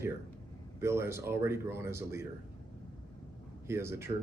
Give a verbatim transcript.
Here, Bill has already grown as a leader. He has a